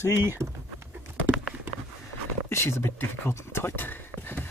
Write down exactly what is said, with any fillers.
See, this is a bit difficult and tight.